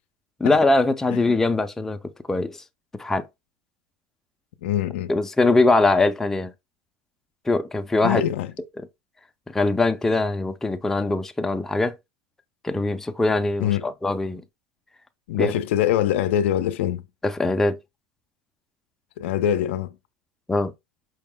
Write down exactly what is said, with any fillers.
لا لا، ما كانش حد بيجي جنبي عشان انا كنت كويس كنت في حالي. امم. بس كانوا بيجوا على عيال تانية يعني. في كان في واحد ايوه ايوه. غلبان كده يعني، ممكن يكون عنده مشكلة ولا حاجة، كانوا بيمسكوا يعني ما امم. شاء الله بي... ده في بيعمل. ابتدائي ولا اعدادي ولا فين؟ ده في إعدادي. في اعدادي اه. اه.